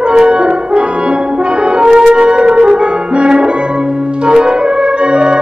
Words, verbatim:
(no speech)